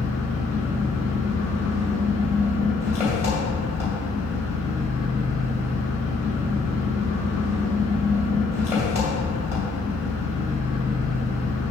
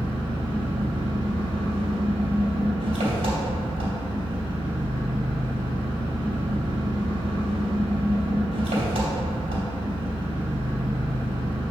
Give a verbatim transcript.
(no speech)